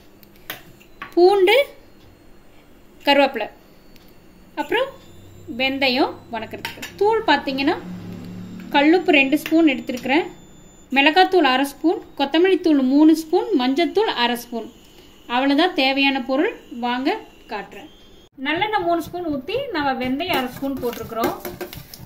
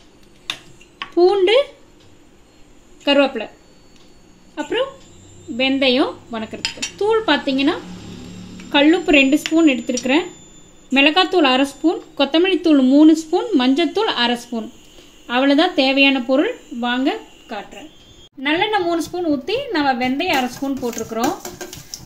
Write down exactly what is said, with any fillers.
பூண்டு, கருவேப்பிலை, அப்புறம் வெந்தயம் வணக்கிறதுக்கு. தூள் பார்த்தீங்கன்னா கல்லுப்பு ரெண்டு ஸ்பூன் எடுத்துருக்கிறேன், மிளகாத்தூள் அரை ஸ்பூன், கொத்தமல்லி தூள் மூணு ஸ்பூன், மஞ்சத்தூள் அரை ஸ்பூன். அவ்வளோதான் தேவையான பொருள். வாங்க காட்டுறேன். நல்லெண்ணெய் மூணு ஸ்பூன் ஊற்றி நம்ம வெந்தயம் அரை ஸ்பூன் போட்டிருக்கிறோம்.